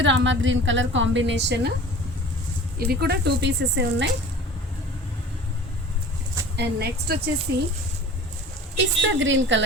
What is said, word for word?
Rama green colour combination. ఇవి కూడా two pieces ఉన్నాయి. అండ్ నెక్స్ట్ వచ్చేసి పిస్తా గ్రీన్ కలర్.